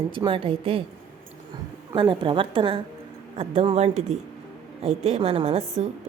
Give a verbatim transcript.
మంచి మాట అయితే మన ప్రవర్తన అద్దం వంటిది. అయితే మన మనస్సు